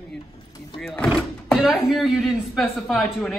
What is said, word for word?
You, you realize. Did I hear you didn't specify to an